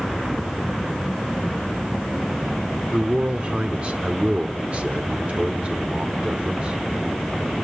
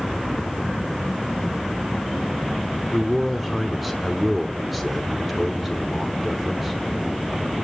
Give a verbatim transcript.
Her Royal Highness I will, he said, in tones of mock deference.